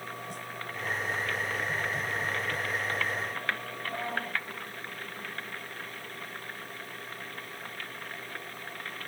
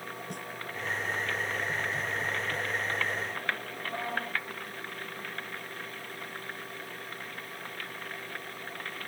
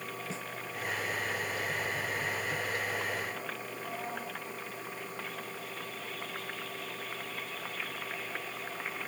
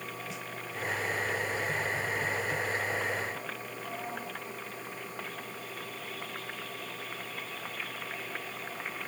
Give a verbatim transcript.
(no speech)